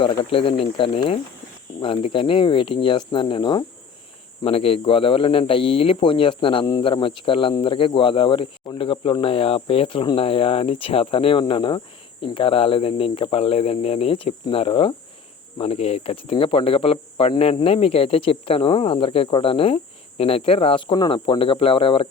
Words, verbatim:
దొరకట్లేదండి ఇంకానే, అందుకని వెయిటింగ్ చేస్తున్నాను నేను. మనకి గోదావరిలో నేను డైలీ ఫోన్ చేస్తున్నాను అందరు మత్స్యకారులందరికీ, గోదావరి పండు కప్పులు ఉన్నాయా, పీతలు ఉన్నాయా అని చేతనే ఉన్నాను. ఇంకా రాలేదండి, ఇంకా పడలేదండి అని చెప్తున్నారు. మనకి ఖచ్చితంగా పండు కప్పులు పడిన వెంటనే మీకు అయితే చెప్తాను అందరికీ కూడా. నేనైతే రాసుకున్నాను పండు కప్పులు ఎవరెవరికి